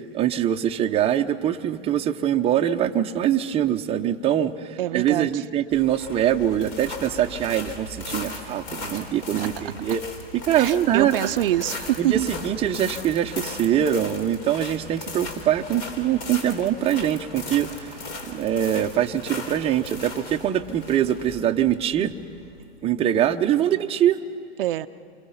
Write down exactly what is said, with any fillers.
antes de você chegar, e depois que, que você for embora, ele vai continuar existindo, sabe? Então, é às vezes a gente tem aquele nosso ego, até de pensar que ah, eles vão sentir minha falta, eles vão vir quando me perder. E, cara, não dá. Eu penso isso. No dia seguinte, eles já, já esqueceram. Então, a gente tem que se preocupar com, com, com o que é bom pra gente, com o que é, faz sentido pra gente. Até porque quando a empresa precisar demitir o empregado, eles vão demitir. É.